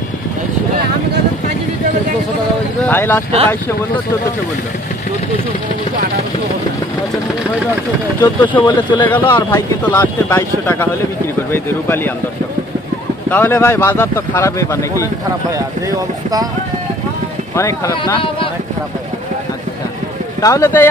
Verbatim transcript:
ভাই লাস্টে বাইশশো বললো, চোদ্দশো বললো, চোদ্দশো বলে চলে গেল। আর ভাই কিন্তু লাস্টে বাইশশো টাকা হলে বিক্রি করবে। এই যে রূপালী আম দর্শক। তাহলে ভাই বাজার তো খারাপ এবার নাকি? খারাপ ভাই, এই অবস্থা অনেক খারাপ না? অনেক খারাপ ভাই। আচ্ছা, তাহলে তো